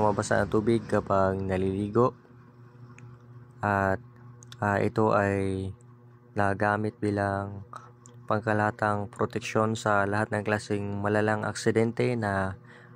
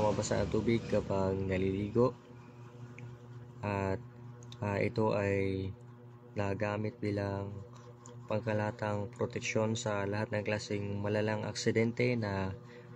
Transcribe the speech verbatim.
Mabasa ang tubig kapag naliligo at uh, ito ay nagamit bilang pangkalatang proteksyon sa lahat ng klaseng malalang aksidente na